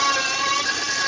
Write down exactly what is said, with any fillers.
(no speech)